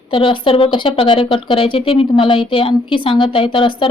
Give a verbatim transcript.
तर अस्तर कशा प्रकारे कट करायचे ते मी तुम्हाला इथे आणखी सांगत आहे. तर अस्तर